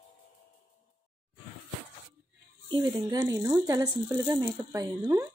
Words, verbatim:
ఈ విధంగా నేను చాలా సింపుల్గా మేకప్ అయ్యాను.